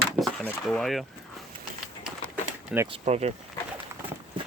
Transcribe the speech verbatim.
Disconnect the wire. Next project.